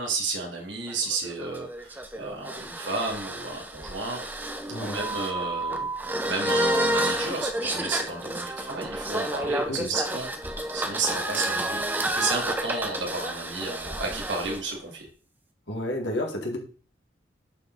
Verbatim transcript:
si c'est un ami, si c'est euh, euh, une femme ou un conjoint, ou même, euh, même un manager, si c'est dans le domaine du travail, il faut en parler aux assistants, sinon ça va pas se faire. Et c'est important d'avoir un ami à, à qui parler ou se confier. Ouais, d'ailleurs, ça t'aide